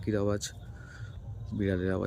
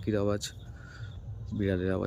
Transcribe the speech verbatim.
পাখির আওয়াজ, বিড়ালের আওয়াজ।